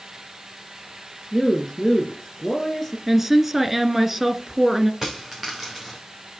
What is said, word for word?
Smooth, smooth, glorious. And since I am myself poor and